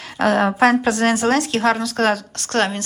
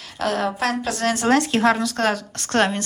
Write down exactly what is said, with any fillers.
Пан президент Зеленський гарно сказав, сказав, він